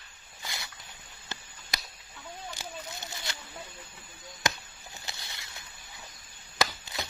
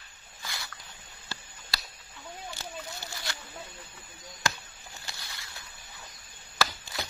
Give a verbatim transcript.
Ako na lang, megang, megang, megang.